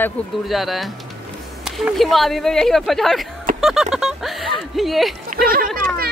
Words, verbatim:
खूब दूर जा रहा है हिमानी तो यही फंसा ये